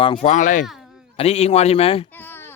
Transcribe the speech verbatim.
ฟังฟังอะไรอันนี้อิงออนใช่ไหม